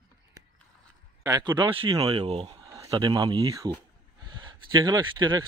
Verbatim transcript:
A jako další hnojivo tady mám jíchu. Z těchto čtyřech